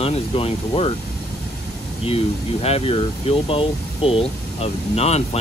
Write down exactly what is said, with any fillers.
is going to work, you you have your fuel bowl full of non-flammable